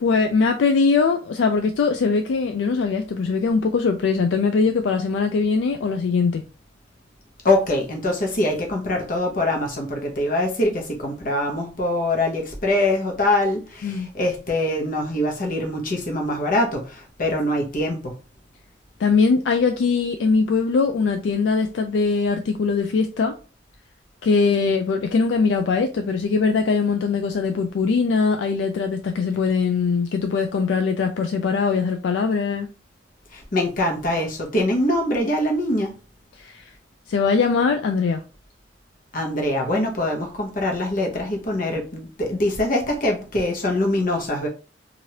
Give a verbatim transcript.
Pues me ha pedido, o sea, porque esto se ve que, yo no sabía esto, pero se ve que es un poco sorpresa. Entonces me ha pedido que para la semana que viene o la siguiente. Ok, entonces sí, hay que comprar todo por Amazon, porque te iba a decir que si comprábamos por AliExpress o tal, Mm. este, nos iba a salir muchísimo más barato, pero no hay tiempo. También hay aquí en mi pueblo una tienda de estas de artículos de fiesta, que pues, es que nunca he mirado para esto, pero sí que es verdad que hay un montón de cosas de purpurina, hay letras de estas que se pueden, que tú puedes comprar letras por separado y hacer palabras. Me encanta eso. ¿Tienen nombre ya la niña? Se va a llamar Andrea. Andrea, bueno, podemos comprar las letras y poner, d- dices de estas que, que son luminosas,